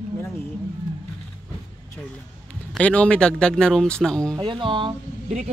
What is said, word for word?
May nangihingi. Ayun oh, may dagdag na rooms na oh. Ayun oh.